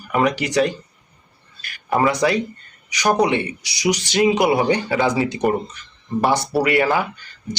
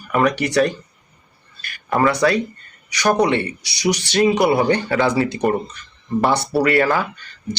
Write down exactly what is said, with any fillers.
আমরা কি চাই? আমরা চাই সকলে সুশৃঙ্খলভাবে রাজনীতি করুক, বাস পড়িয়ে না,